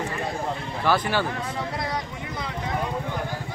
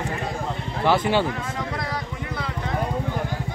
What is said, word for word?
Kashinath